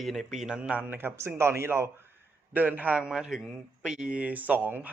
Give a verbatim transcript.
ในปีนั้นๆนะครับซึ่งตอนนี้เราเดินทางมาถึงปีสองพัน